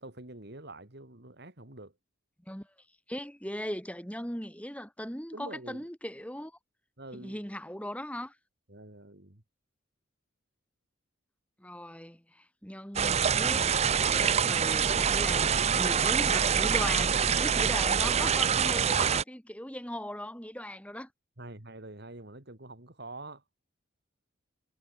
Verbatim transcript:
Tôi phải nhân nghĩa lại chứ ác không được. Nhân nghĩa ghê vậy trời, nhân nghĩa là tính Đúng có rồi. cái tính kiểu ừ. hiền hậu đồ đó hả? Ừ. Rồi nhân nghĩa nghĩa đoàn, nghĩa đoàn nó có có cái kiểu giang hồ rồi không, nghĩa đoàn rồi đó. Hay hay rồi hay nhưng mà nói chung cũng không có khó.